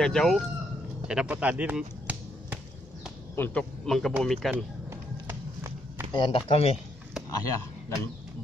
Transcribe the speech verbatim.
Jauh saya dapat hadir untuk mengkebumikan ayah kami, ayah dan